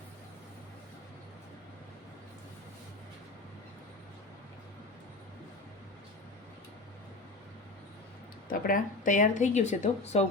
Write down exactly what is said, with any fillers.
તો આપણા તૈયાર થઈ ગયું છે, તો સૌ